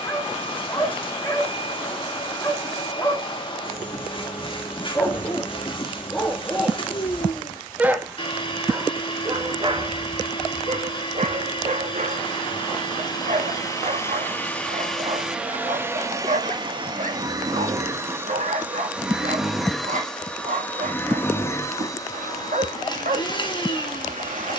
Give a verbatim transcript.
(no speech)